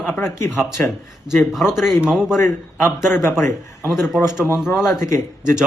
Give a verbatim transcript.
আপনারা কি ভাবছেন যে ভারতের এই মামুবাড়ির আবদারের ব্যাপারে আমাদের পররাষ্ট্র মন্ত্রণালয় থেকে যে